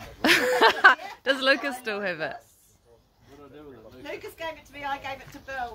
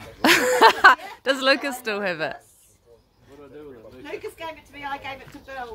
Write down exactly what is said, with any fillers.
Does Lucas still have it? What do I do with it, Lucas? Lucas gave it to me, I gave it to Bill.